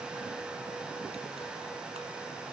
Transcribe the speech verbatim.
(no speech)